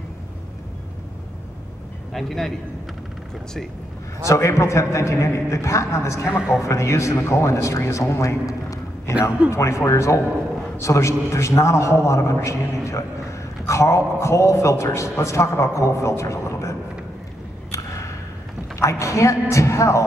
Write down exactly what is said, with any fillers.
nineteen ninety. Couldn't see. So April tenth, nineteen ninety. The patent on this chemical for the use in the coal industry is only, you know, twenty-four years old. So there's there's not a whole lot of understanding to it. Coal, coal filters. Let's talk about coal filters a little bit. I can't tell